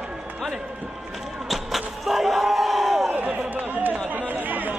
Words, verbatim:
Vale. ¡Vaya!